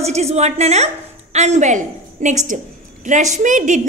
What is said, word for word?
It is what, Nana? Unwell. Next, Rashmi did